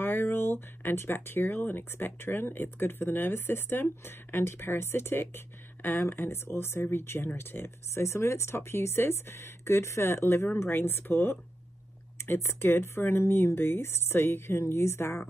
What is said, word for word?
Viral, antibacterial and expectorant. It's good for the nervous system, antiparasitic, um, and it's also regenerative. So some of its top uses: good for liver and brain support. It's good for an immune boost, so you can use that